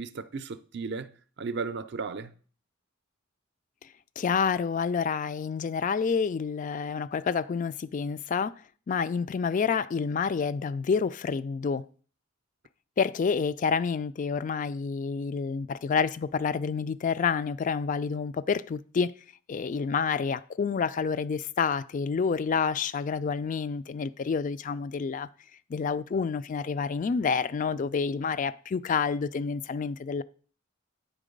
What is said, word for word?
Vista più sottile a livello naturale. Chiaro, allora in generale il è una qualcosa a cui non si pensa, ma in primavera il mare è davvero freddo. Perché, ehm, chiaramente ormai il in particolare si può parlare del Mediterraneo, però è un valido un po' per tutti, ehm, il mare accumula calore d'estate, lo rilascia gradualmente nel periodo diciamo del dell'autunno fino a arrivare in inverno, dove il mare è più caldo tendenzialmente del